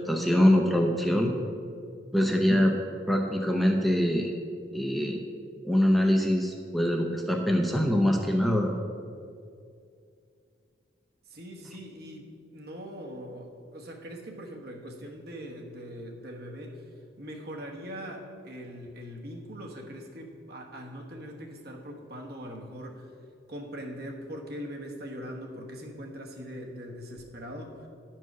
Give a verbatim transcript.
adaptación o traducción, pues sería prácticamente eh, un análisis pues, de lo que está pensando más que nada. Sí, sí, y no, o sea, ¿crees que, por ejemplo, en cuestión de, de- del bebé, mejoraría el, el vínculo? O sea, ¿crees que a- al no tenerte que estar preocupando o a lo mejor comprender por qué el bebé está llorando, por qué se encuentra así de, de desesperado,